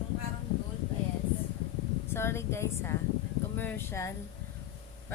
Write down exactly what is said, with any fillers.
Parang gold. Yes. Sorry guys ha. Commercial.